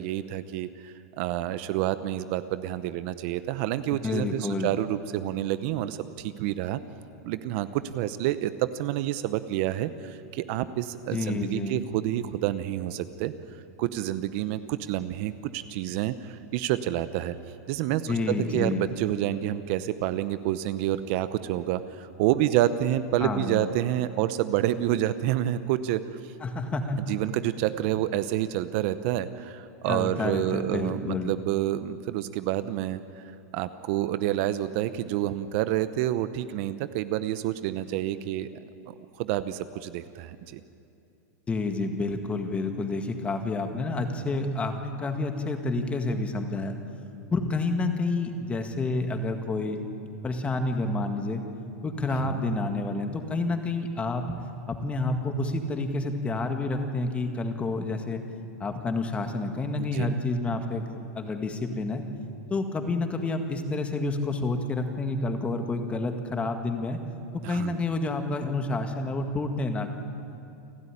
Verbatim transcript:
यही था कि अ, शुरुआत में इस बात पर ध्यान दे लेना चाहिए था। हालाँकि वो चीज़ें फिर बिल्कुल। सुचारू रूप से होने लगीं और सब ठीक भी रहा। लेकिन हाँ, कुछ फ़ैसले अ, तब से मैंने ये सबक लिया है कि आप इस अ, जी, ज़िंदगी के जी। खुद ही खुदा नहीं हो सकते। कुछ ज़िंदगी में कुछ लम्हे, कुछ चीज़ें ईश्वर चलाता है। जैसे मैं सोचता था जी, कि यार जी। बच्चे हो जाएँगे, हम कैसे पालेंगे-पोसेंगे और क्या कुछ होगा। हो भी जाते हैं, पल भी हाँ। जाते हैं और सब बड़े भी हो जाते हैं। मैं कुछ जीवन का जो चक्र है वो ऐसे ही चलता रहता है और चलता रहता है, अ, बिल्कुल। मतलब फिर उसके बाद में आपको रियलाइज़ होता है कि जो हम कर रहे थे वो ठीक नहीं था। कई बार ये सोच लेना चाहिए कि अ, खुदा भी सब कुछ देखता है। जी। जी, जी। बिल्कुल, बिल्कुल। देखिए काफ़ी आपने ना अच्छे आपने काफ़ी अच्छे तरीके से भी समझाया और कहीं न कहीं जैसे अगर कोई परेशानी अगर मान लीजिए कोई ख़राब दिन आने वाले हैं, तो कहीं न कहीं आप अपने आप को उसी तरीके से तैयार भी रखते हैं कि कल को जैसे आपका अनुशासन है, कहीं न कहीं हर जी। चीज़ में आपका एक अगर डिसिप्लिन है, तो कभी न कभी आप इस तरह से भी उसको सोच के रखते हैं कि कल को अगर कोई गलत ख़राब दिन में है, तो कहीं हाँ। न कहीं वो जो आपका अनुशासन है वो टूटे ना?